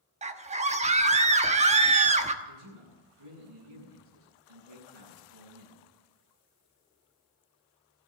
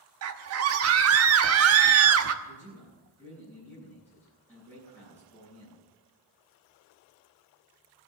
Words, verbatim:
Bringing in new pieces and great amounts falling in.